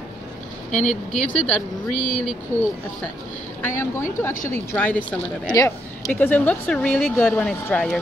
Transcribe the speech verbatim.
And it gives it that really cool effect. I am going to actually dry this a little bit. Yep. Because it looks really good when it's dry. You're